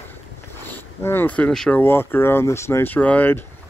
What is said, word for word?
And we'll finish our walk around this nice ride.